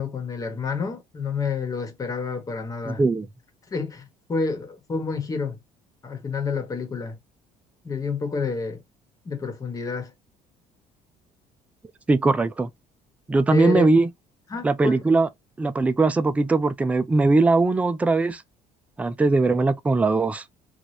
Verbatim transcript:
con el hermano, no me lo esperaba para nada. Sí. Sí, fue, fue un buen giro al final de la película. Le dio un poco de, de profundidad. Sí, correcto. Yo también me Eh, vi ah, la bueno, película, la película hace poquito porque me, me vi la uno otra vez antes de vermela con la dos.